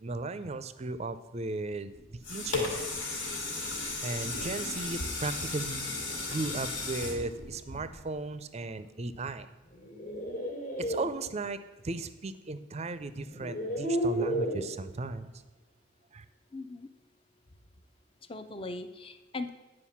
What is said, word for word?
Millennials grew up with the internet, and Gen Z practically grew up with smartphones and A I. It's almost like they speak entirely different digital languages sometimes. Mhm. Totally. And